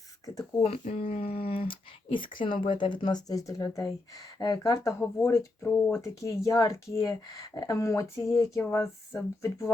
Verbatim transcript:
таку м- іскрено будете відноситись до людей. Карта говорить про такі яркі емоції, які у вас відбуваються